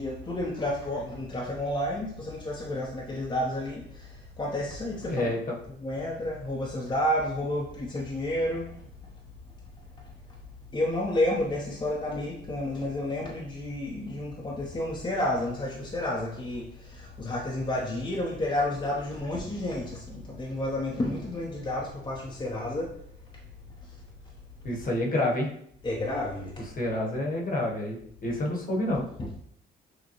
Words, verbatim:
Tudo no tráfego, no tráfego online, se você não tiver segurança naqueles dados ali, acontece isso aí que você fala. É, então... Não entra, rouba seus dados, rouba seu dinheiro. Eu não lembro dessa história da Americanas, mas eu lembro de, de um que aconteceu no Serasa, no site do Serasa, que os hackers invadiram e pegaram os dados de um monte de gente. Assim. Então teve um vazamento muito grande de dados por parte do Serasa. Isso aí é grave, hein? É grave. O Serasa é grave. Esse eu não soube, não.